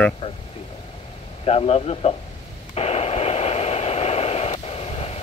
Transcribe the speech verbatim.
Perfect people. God loves us all.